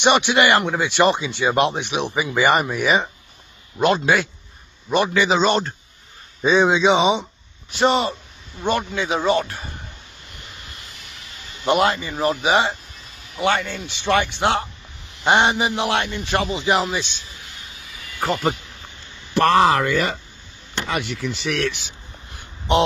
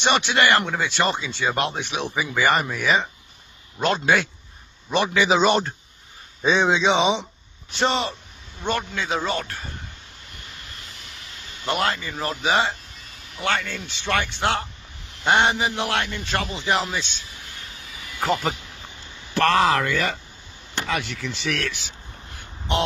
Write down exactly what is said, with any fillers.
So today I'm going to be talking to you about this little thing behind me here. Rodney. Rodney the Rod. Here we go. So, Rodney the Rod. The lightning rod there. Lightning strikes that. And then the lightning travels down this copper bar here. As you can see, it's